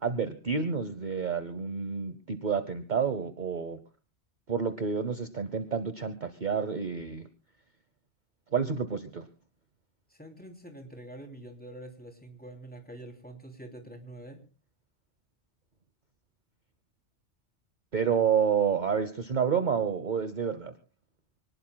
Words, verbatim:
advertirnos de algún tipo de atentado o, por lo que veo, nos está intentando chantajear. Eh, ¿cuál es su propósito? Céntrense en entregar el millón de dólares a las cinco eme en la calle Alfonso setecientos treinta y nueve. Pero, a ver, ¿esto es una broma o, o es de verdad?